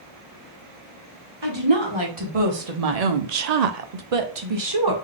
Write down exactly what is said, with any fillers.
I do not like to boast of my own child, but to be sure,